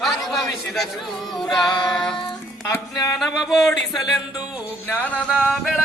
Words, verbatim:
ಅನುಭವಿಸಿದ ಶೂರ ಅಜ್ಞಾನವ ಓಡಿಸಲೆಂದು ಜ್ಞಾನದ ಬೆಳ